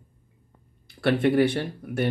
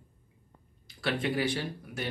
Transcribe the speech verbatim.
configuration, then